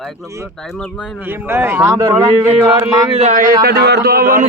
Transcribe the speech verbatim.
bike નો time જ નહીં ને એમ નહીં અંદર વીવી વાર લેવી જાય એકાદી વાર તો આવવાનું